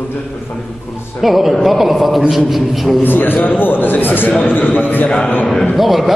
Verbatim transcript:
Per fare il corso. No, vabbè, il Papa l'ha fatto lì sul... sul, sul... Sì, è stato buono, se stessi lavori lo utilizziamo. No,